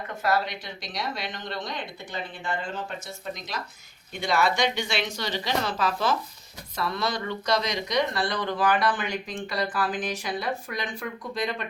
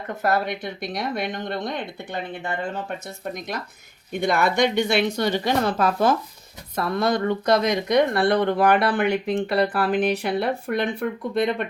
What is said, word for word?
Favourite இருப்பீங்க, வேணுங்கிறவங்க எடுத்துக்கலாம், நீங்கள் தாராளமாக பர்ச்சேஸ் பண்ணிக்கலாம். இதில் அதர் டிசைன்ஸும் இருக்குது, நம்ம பார்ப்போம். செம்ம லுக்காகவே இருக்குது. நல்ல ஒரு வாடாமல்லி பிங்க் கலர் காம்பினேஷனில் ஃபுல் அண்ட் ஃபுல் குபேர பட்டு